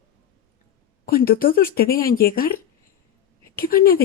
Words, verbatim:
Cuando todos te vean llegar, ¿qué van a decir?